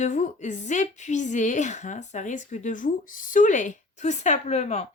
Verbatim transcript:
de vous épuiser, hein, ça risque de vous saouler, tout simplement.